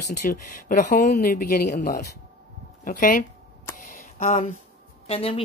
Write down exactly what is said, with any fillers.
person to, but a whole new beginning in love. Okay? Um, and then we